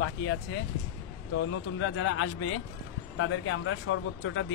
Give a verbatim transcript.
বাকি আছে। তো নতুনরা যারা আসবে তাদেরকে আমরা সর্বোচ্চটা